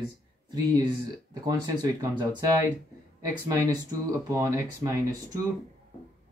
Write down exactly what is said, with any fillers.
three is the constant, so it comes outside. X minus two upon x minus two